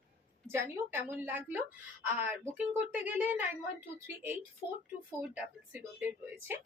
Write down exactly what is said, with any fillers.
জানিও কেমন লাগলো। আর বুকিং করতে গেলে nine one two three eight four two four double জিরোতে রয়েছে।